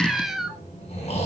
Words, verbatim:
(no speech)